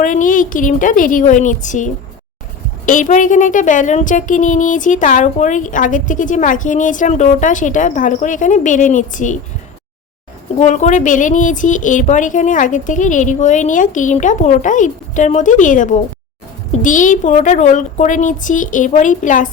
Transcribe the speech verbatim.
করে নিয়ে এই ক্রিমটা রেডি করে নিচ্ছি। এরপর এখানে একটা বেলুন চাকি নিয়ে নিয়েছি, তার উপরে আগের থেকে যে মাখিয়ে নিয়েছিলাম ডোটা সেটা ভালো করে এখানে বেলে নিচ্ছি। গোল করে বেলে নিয়েছি। এরপর এখানে আগের থেকে রেডি করে নিয়ে ক্রিমটা পুরোটা এটার মধ্যে দিয়ে দেবো। দিয়ে পুরোটা রোল করে নিচ্ছি। এরপর এই প্লাস